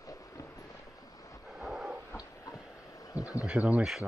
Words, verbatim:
Chyba się domyśla.